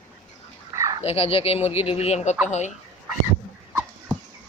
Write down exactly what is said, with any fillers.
দেখা যাক এই মুরগির ওজন কত হয়।